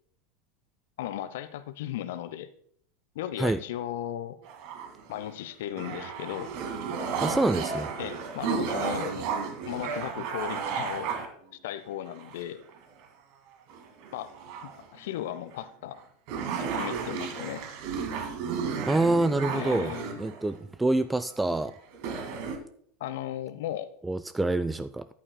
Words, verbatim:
あ、まあまあ、在宅勤務なので、料理ははい。一応、毎日してるんですけど、あ、そうなんですね。ええ、まあ、その、ものすごく効率化をしたい方なので、まあ、昼はもうパスタにしてますね。ああ、なるほど。えっと、どういうパスタをあの、も作られるんでしょうか？